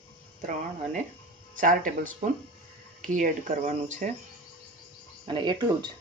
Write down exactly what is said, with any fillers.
ત્રણ અને ચાર ટેબલ સ્પૂન ઘી એડ કરવાનું છે અને એટલું જ